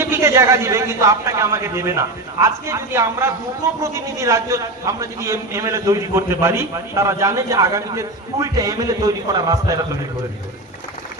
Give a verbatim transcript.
বিজেপিকে জায়গা দিবে কিন্তু আপনাকে আমাকে দেবে না। আজকে যদি আমরা দুটো প্রতিনিধি রাজ্য আমরা যদি এমএলএ তৈরি করতে পারি, তারা জানে যে আগামীতে কুড়িটা এমএলএ তৈরি করার রাস্তা এরা তৈরি করে দিবে।